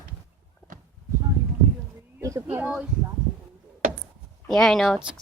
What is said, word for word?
You could probably... Yeah, I know. It's